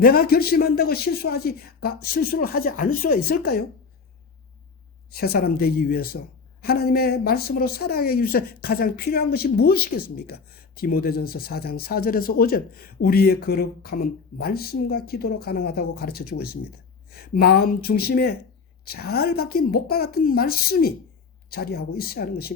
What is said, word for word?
내가 결심한다고 실수하지, 실수를 하지 않을 수가 있을까요? 새 사람 되기 위해서, 하나님의 말씀으로 살아가기 위해서 가장 필요한 것이 무엇이겠습니까? 디모데전서 사 장 사 절에서 오 절, 우리의 거룩함은 말씀과 기도로 가능하다고 가르쳐주고 있습니다. 마음 중심에 잘 박힌 목과 같은 말씀이 자리하고 있어야 하는 것입니다.